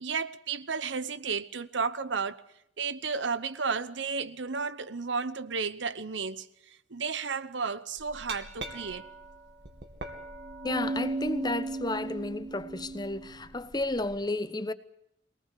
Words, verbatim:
Yet people hesitate to talk about it uh, because they do not want to break the image they have worked so hard to create. Yeah, I think that's why the many professional uh, feel lonely even